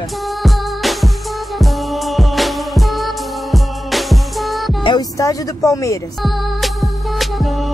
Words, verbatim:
É o estádio do Palmeiras.